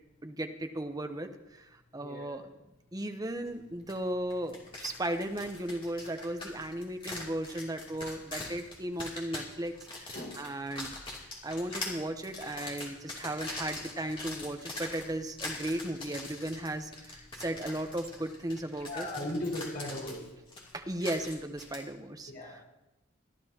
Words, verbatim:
get it over with. Uh, Even the Spider-Man universe, that was the animated version that was that did came out on Netflix, and I wanted to watch it. I just haven't had the time to watch it, but it is a great movie. Everyone has said a lot of good things about it. Yes, Into the Spider-Verse. Yeah.